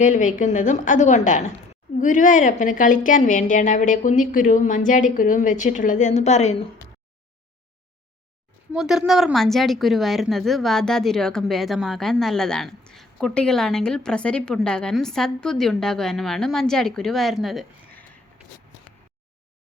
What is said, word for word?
ഇതിൽ വെക്കുന്നതും അതുകൊണ്ടാണ്. ഗുരുവായൂരപ്പന് കളിക്കാൻ വേണ്ടിയാണ് അവിടെ കുന്നിക്കുരുവും മഞ്ചാടിക്കുരുവും വെച്ചിട്ടുള്ളത് എന്ന് പറയുന്നു. മുതിർന്നവർ മഞ്ചാടിക്കുരു വരുന്നത് വാതാതി രോഗം ഭേദമാകാൻ നല്ലതാണ്. കുട്ടികളാണെങ്കിൽ പ്രസരിപ്പുണ്ടാകാനും സദ്ബുദ്ധി ഉണ്ടാകാനുമാണ് മഞ്ചാടിക്കുരു വരുന്നത്.